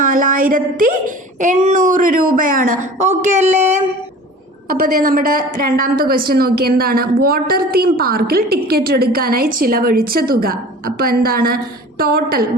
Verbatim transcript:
നാലായിരത്തി എണ്ണൂറ് രൂപയാണ്. ഓക്കെ അല്ലേ? അപ്പോൾ അതേ നമ്മുടെ രണ്ടാമത്തെ ക്വസ്റ്റ്യൻ നോക്കി. എന്താണ്? വാട്ടർ തീം പാർക്കിൽ ടിക്കറ്റ് എടുക്കാനായി ചിലവഴിച്ച തുക. അപ്പോൾ എന്താണ് ടോട്ടൽ